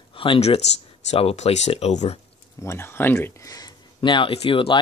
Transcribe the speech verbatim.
hundredths, so I will place it over one hundred. Now, if you would like